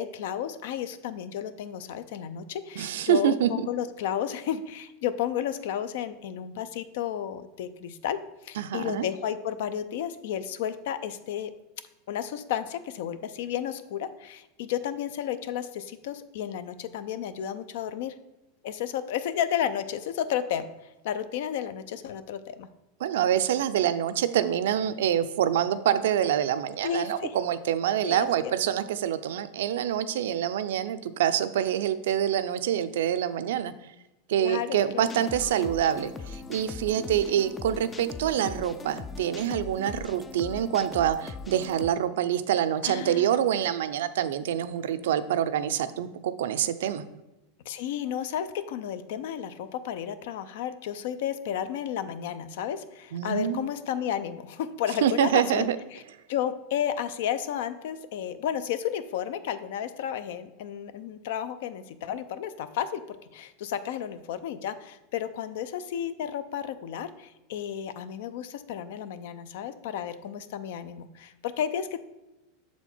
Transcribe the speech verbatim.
de clavos, ay, eso también yo lo tengo, ¿sabes? En la noche yo pongo los clavos, yo pongo los clavos en, en un vasito de cristal y los Ajá. dejo ahí por varios días y él suelta este, una sustancia que se vuelve así bien oscura y yo también se lo echo a los tecitos y en la noche también me ayuda mucho a dormir. Ese es otro, ese ya es de la noche, ese es otro tema. Las rutinas de la noche son otro tema. Bueno, a veces las de la noche terminan eh, formando parte de la de la mañana, Sí, ¿no? sí, Como el tema del agua. Hay sí, personas que se lo toman en la noche y en la mañana. En tu caso, pues es el té de la noche y el té de la mañana, que, que claro, es claro. bastante saludable. Y fíjate, eh, con respecto a la ropa, ¿tienes alguna rutina en cuanto a dejar la ropa lista la noche anterior o en la mañana también tienes un ritual para organizarte un poco con ese tema? Sí, no, sabes que con lo del tema de la ropa para ir a trabajar, yo soy de esperarme en la mañana, ¿sabes? A ver cómo Mm. está mi ánimo, por alguna razón. Yo eh, hacía eso antes, eh, bueno, si es uniforme, que alguna vez trabajé en, en un trabajo que necesitaba uniforme, está fácil porque tú sacas el uniforme y ya, pero cuando es así de ropa regular, eh, a mí me gusta esperarme en la mañana, ¿sabes? Para ver cómo está mi ánimo, porque hay días que